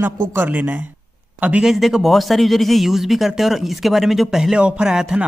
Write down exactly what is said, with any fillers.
आपको कर लेना है। अभी गाइस देखो बहुत सारे यूजर इसे यूज भी करते हैं और इसके बारे में जो पहले ऑफर आया था ना